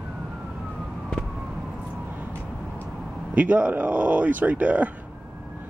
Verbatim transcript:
He got it. Oh, he's right there.